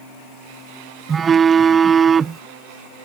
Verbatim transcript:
(no speech)